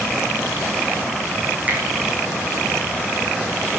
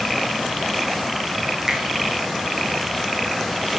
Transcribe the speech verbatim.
(no speech)